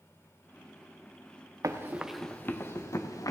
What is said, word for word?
(no speech)